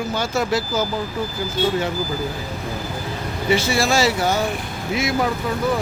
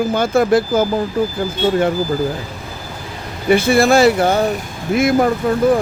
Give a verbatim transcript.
ಮಾತ್ರ ಬೇಕು ಅಮೌಂಟು ಕೆಲಸದವ್ರು ಯಾರಿಗೂ ಬೇಡ. ಎಷ್ಟು ಜನ ಈಗ ಬಿ ಮಾಡಿಕೊಂಡು